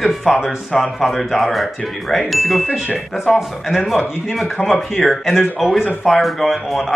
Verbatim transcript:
Good father-son, father-daughter activity, right? Is to go fishing. That's awesome. And then look, you can even come up here and there's always a fire going on.